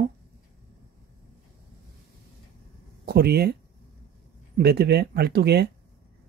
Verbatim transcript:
고리에 매듭에 말뚝에